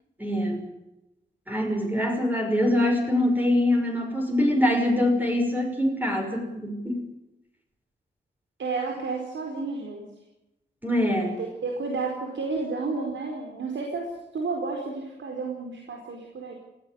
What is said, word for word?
É. Ai, mas graças a Deus eu acho que não tem a menor possibilidade de eu ter isso aqui em casa. É, ela cresce sozinha às vezes. É. Tem que ter cuidado porque eles andam, né? Não sei se a sua gosta de fazer uns passeios por aí.